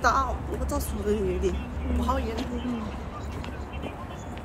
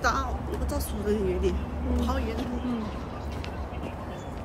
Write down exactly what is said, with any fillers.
到，我到手的雨里，好严。嗯。